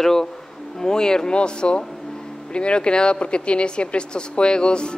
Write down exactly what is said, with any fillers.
Muy hermoso, primero que nada porque tiene siempre estos juegos